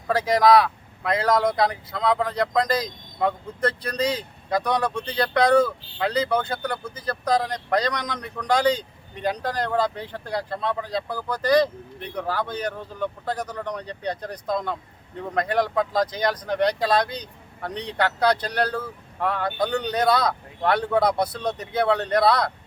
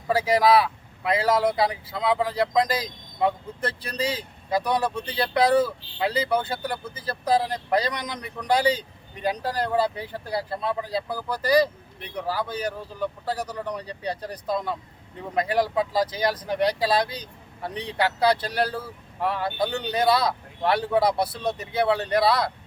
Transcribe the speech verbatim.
ఇప్పటికైనా మహిళా లోకానికి క్షమాపణ చెప్పండి, మాకు బుద్ధి వచ్చింది, గతంలో బుద్ధి చెప్పారు, మళ్ళీ భవిష్యత్తులో బుద్ధి చెప్తారనే భయం అన్న మీకు ఉండాలి. మీరు వెంటనే కూడా భవిష్యత్తుగా క్షమాపణ చెప్పకపోతే మీకు రాబోయే రోజుల్లో పుట్టగతులడం అని చెప్పి హెచ్చరిస్తూ ఉన్నాం. నువ్వు మహిళల పట్ల చేయాల్సిన వ్యాఖ్యలు అవి, నీకు అక్క చెల్లెళ్ళు తల్లులు లేరా, వాళ్ళు కూడా బస్సుల్లో తిరిగే వాళ్ళు లేరా,